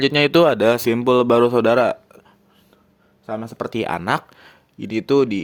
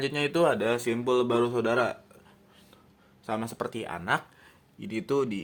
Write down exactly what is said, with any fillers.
Selanjutnya itu ada simpul baru saudara. Sama seperti anak, ini tuh di